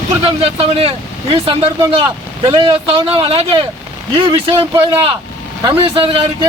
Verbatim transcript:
విస్తృతం చేస్తామని ఈ సందర్భంగా తెలియజేస్తా ఉన్నాం. అలాగే ఈ విషయం పైన కమిషనర్ గారికి